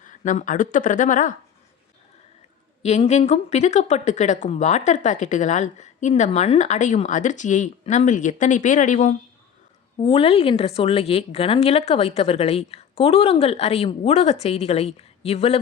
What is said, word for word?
நம் அடுத்த பிரதமரா? எங்கெங்கும் பிதுக்கப்பட்டு கிடக்கும் வாட்டர் பாக்கெட்டுகளால் இந்த மண் அடையும் அதிர்ச்சியை நம்மில் எத்தனை பேர் அடைவோம்? ஊழல் என்ற சொல்லையே கனம் இழக்க வைத்தவர்களை, கொடூரங்கள் அறையும் ஊடகச் செய்திகளை இவ்வளவு